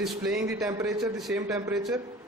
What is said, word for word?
Displaying the temperature, the same temperature